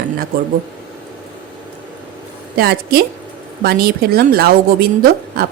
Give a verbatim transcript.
রান্না করব। তো আজকে বানিয়ে ফেললাম লাউ গোবিন্দ।